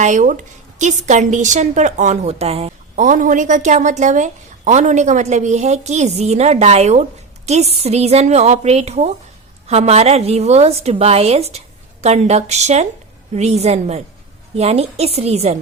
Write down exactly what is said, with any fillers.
Diode किस condition पर on होता है। ऑन होने का क्या मतलब है? ऑन होने का मतलब ये है कि जीनर डायोड किस रीजन में ऑपरेट हो, हमारा रिवर्स्ड बायस्ड कंडक्शन रीजन में, यानी इस रीजन